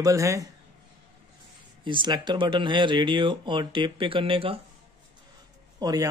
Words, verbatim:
है। ये selector button है रेडियो और टेप पे करने का, और यहाँ